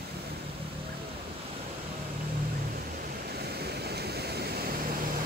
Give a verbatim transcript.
(no speech)